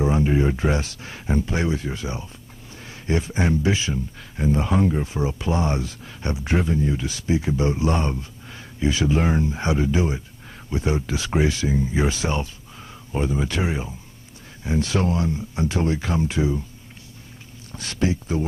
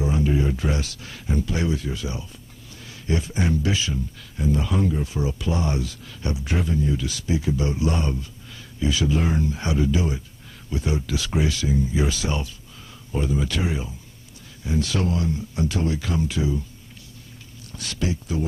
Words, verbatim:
or under your dress and play with yourself. If ambition and the hunger for applause have driven you to speak about love, you should learn how to do it without disgracing yourself or the material. And so on until we come to speak the word.